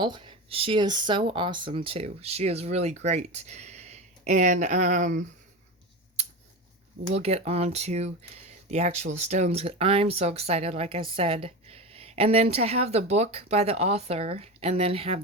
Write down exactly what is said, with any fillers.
She is so awesome too. She is really great. And um, we'll get on to the actual stones. I'm so excited, like I said. And then to have the book by the author and then have